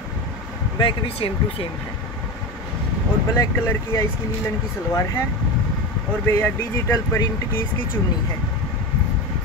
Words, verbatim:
Back भी same to same है। और ब्लैक कलर की है इसकी लीलन की सलवार है और भैया डिजिटल प्रिंट की इसकी चुन्नी है।